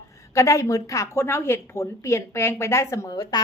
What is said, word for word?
ก็ได้เหมือนค่ะคนเฮาเหตุผลเปลี่ยนแปลงไปได้เสมอตาม